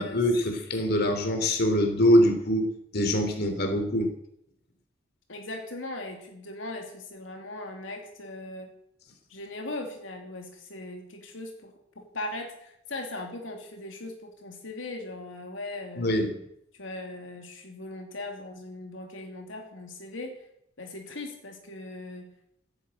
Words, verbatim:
Eux, ils se font de l'argent sur le dos, du coup, des gens qui n'ont pas beaucoup. Exactement, et tu te demandes est-ce que c'est vraiment un acte euh, généreux au final, ou est-ce que c'est quelque chose pour, pour paraître. Ça, c'est un peu quand tu fais des choses pour ton C V, genre euh, ouais, euh, Oui, tu vois, euh, je suis volontaire dans une banque alimentaire pour mon C V. Bah, c'est triste parce que